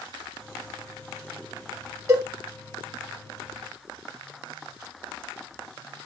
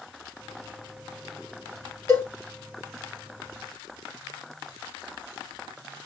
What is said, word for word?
(no speech)